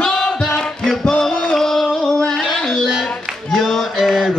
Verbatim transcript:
Roll back your bow and let your arrow